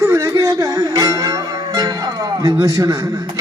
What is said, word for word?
Nunggu sana.